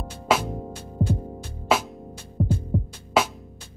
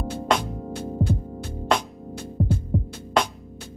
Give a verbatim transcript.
(no speech)